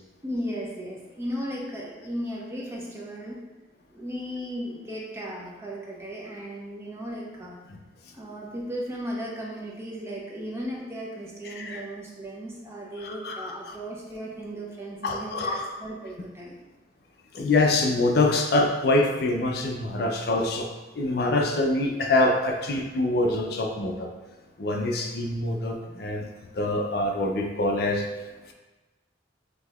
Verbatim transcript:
Yes, yes. You know, like uh, in every festival, we get uh, Kolkata, and you know, like uh, uh, people from other communities, like even if they are Christians or Muslims, uh, they would uh, approach their Hindu friends and they would ask for Kolkata. Yes, modaks are quite famous in Maharashtra also. In Maharashtra, we have actually two versions of modak. One is steamed modak, and the are what we call as